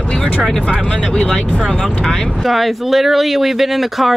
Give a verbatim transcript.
We were trying to find one that we liked for a long time. Guys, literally we've been in the car